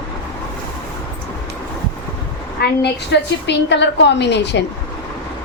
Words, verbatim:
And next వచ్చి pink colour combination.